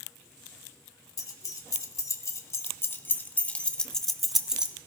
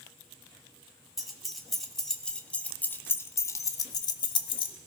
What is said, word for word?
(no speech)